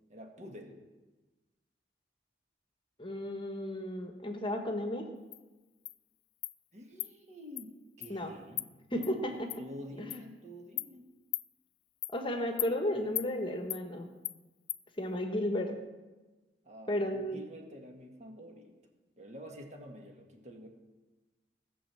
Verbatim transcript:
Era Pudel. Mm, ¿empezaba con M? No. ¿Qué? Tú dime, tú dime. O sea, me acuerdo del nombre del hermano. Se llama Gilbert. Pero Ay, n- Gilbert era mi favorito. Pero luego sí estaba medio loquito el güey.